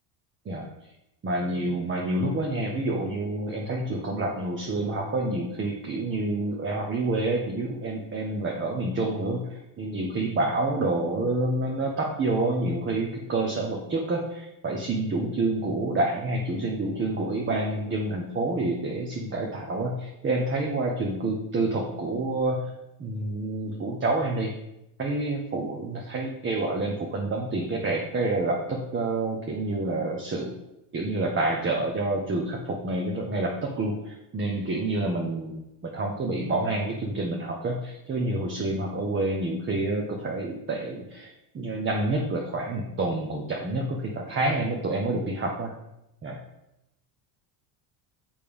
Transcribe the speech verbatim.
Dạ. Mà nhiều mà nhiều lúc á nha, ví dụ như em thấy trường công lập như hồi xưa em học á, nhiều khi kiểu như em học dưới quê á, thì dưới em em lại ở miền Trung nữa, nhưng nhiều khi bão đồ nó, nó tấp vô á, nhiều khi cái cơ sở vật chất á phải xin chủ trương của đảng hay chủ xin chủ trương của ủy ban nhân dân thành phố để để xin cải tạo á. Thì em thấy qua trường cư tư thục của ừm, của cháu em đi, thấy phụ thấy kêu gọi lên phụ huynh đóng tiền cái rẹt cái lập tức ờ, kiểu như là sự kiểu như là tài trợ cho trường khắc phục ngay ngay lập tức luôn, nên kiểu như là mình mình không có bị bỏ ngang cái chương trình mình học á. Chứ nhiều hồi xưa em học ở quê nhiều khi á, có phải tệ nhanh nhất là khoảng một tuần, còn chậm nhất có khi cả tháng em tụi em mới được đi học á. Dạ.